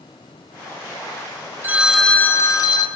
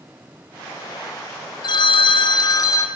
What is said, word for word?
(no speech)